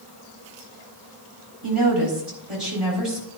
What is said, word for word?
He noticed that she never